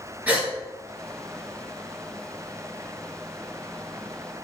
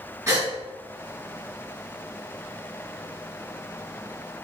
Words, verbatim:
(no speech)